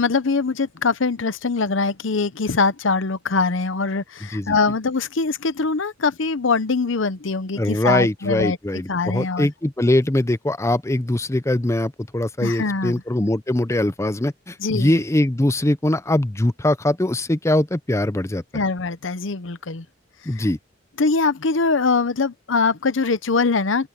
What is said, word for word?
मतलब ये मुझे काफ़ी इंटरेस्टिंग लग रहा है कि एक ही साथ चार लोग खा रहे हैं और जी, जी, अ, जी। मतलब उसकी इसके थ्रू ना काफ़ी बॉन्डिंग भी बनती होंगी कि साथ राइट, में राइट, बैठ के राइट। खा रहे बहुत हैं और एक ही प्लेट में देखो आप एक-दूसरे का मैं आपको थोड़ा-सा ये हाँ, एक्सप्लेन करूँ मोटे-मोटे अल्फाज़ में। जी, ये एक-दूसरे को ना आप जूठा खाते हो उससे क्या होता है प्यार बढ़ जाता है। प्यार बढ़ता है। जी, बिल्कुल। जी। तो ये आपके जो अ, मतलब आपका जो रिचुअल है ना